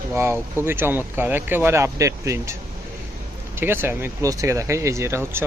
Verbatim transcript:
Wow, খুবই চমৎকার, একেবারে আপডেট প্রিন্ট। ঠিক আছে, আমি ক্লোজ থেকে দেখাই। এই যে এটা হচ্ছে